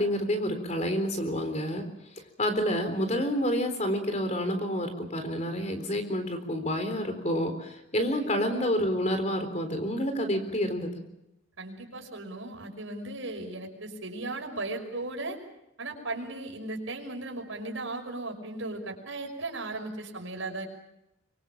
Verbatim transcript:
அப்படிங்கிறதே ஒரு கலைன்னு சொல்லுவாங்க. அதுல முதல் முறையா சமைக்கிற ஒரு அனுபவம் இருக்கும் பாருங்க. நெறைய எக்ஸைட்மென்ட் இருக்கும், பயம் இருக்கும். எல்லாம் கலந்த ஒரு உணர்வா இருக்கும் அது. உங்களுக்கு அது எப்படி இருந்தது? கண்டிப்பா சொல்லணும். அது வந்து எனக்கு சரியான பயத்தோட, ஆனா பண்ணி இந்த டைம் வந்து நம்ம பண்ணி தான் ஆகணும் அப்டின்ற ஒரு கட்டாயத்துல நான் ஆரம்பிச்ச சமையல் அத